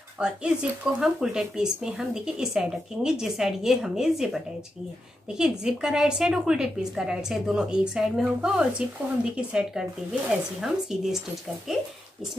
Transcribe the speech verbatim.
और इस जिप को हम कुल्टेड पीस में हम देखिए इस साइड रखेंगे, जिस साइड ये हमने जिप अटैच की है। देखिए जिप का राइट साइड और कुल्टेड पीस का राइट साइड दोनों एक साइड में होगा और जिप को हम देखिए सेट करते हुए ऐसे हम सीधे स्टिच करके इसमें